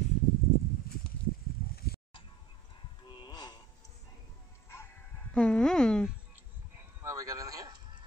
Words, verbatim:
Mm. What have we got in here?